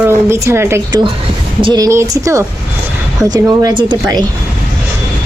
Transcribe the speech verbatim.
বিছানাটা একটু ঝেড়ে নিয়েছি তো হয়তো নোংরা যেতে পারে।